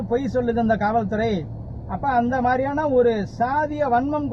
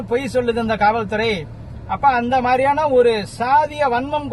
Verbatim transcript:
பொய் சொல்லுது அந்த காவல்துறை. அப்ப அந்த மாதிரியான ஒரு சாதிய வன்மம்